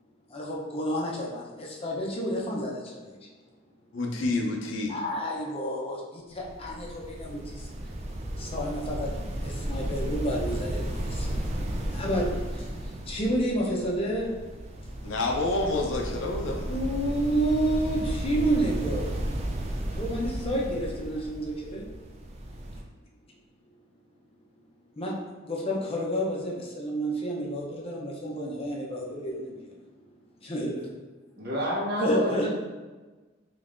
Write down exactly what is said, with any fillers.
آره خب گناه نکردم. استایبل چی بود؟ ارفان زده چی بودش؟ هوتی هوتی ای بابا بیت انه تو بگم هوتیست سالم فقط اسنایپر بود باید بزده نیست. اول چی بودی مافیا ساده؟ نه بابا مذاکره بوده. چی بوده بابا؟ تو من سایت گرفتی بودم مذاکره؟ من گفتم کارگاه بازه استعلام منفی امیر بهادر دارم رفتم با این آقای امیر بهادر بیرون بیارم. نه نه